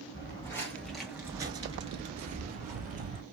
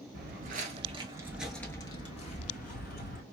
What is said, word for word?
(no speech)